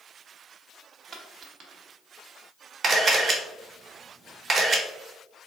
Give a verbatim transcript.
(no speech)